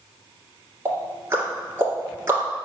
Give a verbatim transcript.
(no speech)